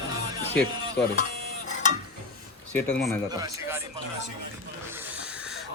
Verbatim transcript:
Set sorry सेटच म्हणायचं आता.